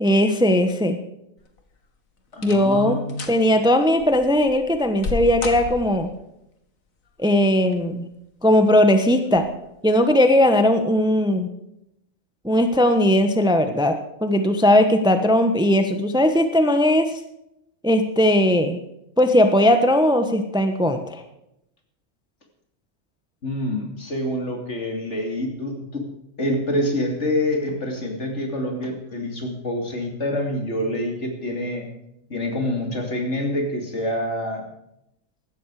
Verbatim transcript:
Ese, ese. Ah, Yo tenía todas mis esperanzas en él, que también sabía que era como, eh, como progresista. Yo no quería que ganara un, un, un estadounidense, la verdad, porque tú sabes que está Trump y eso. Tú sabes si este man es, este, pues si apoya a Trump o si está en contra. mm, según lo que leí, tú- tú- el presidente, el presidente aquí de Colombia, él hizo un post en Instagram y yo leí que tiene, tiene como mucha fe en él de que sea